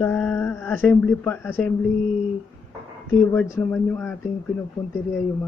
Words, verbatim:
Sa assembly pa, assembly keywords naman yung ating pinupunteriya, yung